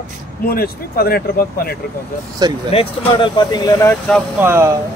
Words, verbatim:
மூணு ஹெச்பி பதினெட்டு ரூபாய்க்கு பண்ணிட்டு இருக்கோம் சார். சரி சார். நெக்ஸ்ட் மாடல் பாத்தீங்கன்னா சாப்